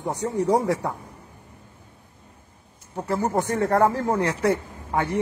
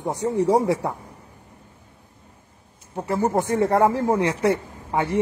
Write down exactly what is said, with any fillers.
situación y dónde está. Porque es muy posible que ahora mismo ni esté allí